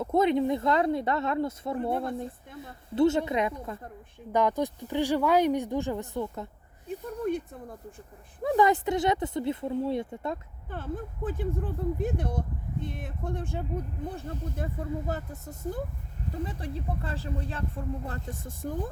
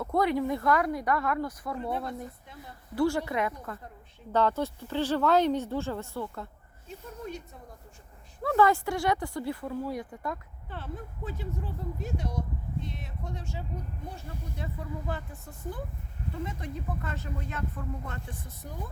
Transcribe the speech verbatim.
корінь в них гарний, да, гарно сформований, дуже крепка. Да, тобто приживаємість дуже висока. І формується вона дуже хорошо. Ну так, да, стрижете собі, формуєте, так? Так, ми потім зробимо відео, і коли вже буде, можна буде формувати сосну, то ми тоді покажемо, як формувати сосну.